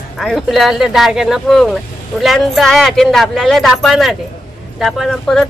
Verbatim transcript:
आणि आपल्याला धा केन्ना पळोवंक ना म्हटल्यार दाया तीन धापलेले धापाना ते धापाना परत